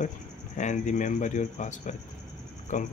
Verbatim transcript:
and remember your password.